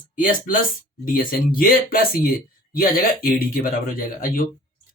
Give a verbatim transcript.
A S plus D S, यानी ये plus ये ये आ जाएगा एडी के बराबर हो जाएगा। आइयो